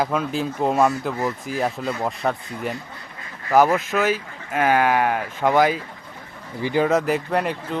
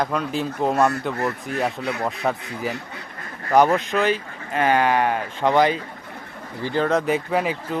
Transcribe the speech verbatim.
এখন ডিম কম, আমি তো বলছি আসলে বর্ষার সিজন। তো অবশ্যই সবাই ভিডিওটা দেখবেন একটু।